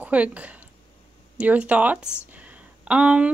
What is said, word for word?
quick your thoughts. Um